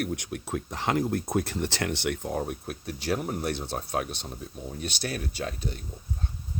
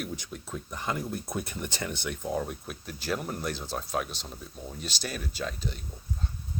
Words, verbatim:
which will be quick. The honey will be quick and the Tennessee Fire will be quick. The gentleman, these ones I focus on a bit more. And your standard J D will